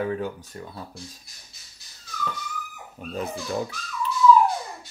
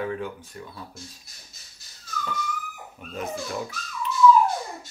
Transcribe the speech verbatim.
Fire it up and see what happens. And there's the dog.